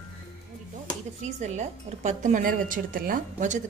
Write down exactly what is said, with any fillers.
மூடிட்டோம். இது ஃப்ரீசரில் ஒரு பத்து மணி நேரம் வச்சு எடுத்துடலாம். வச்சதுக்கு